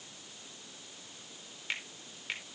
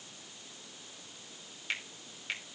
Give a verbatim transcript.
(no speech)